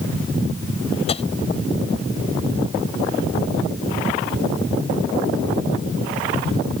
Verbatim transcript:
(no speech)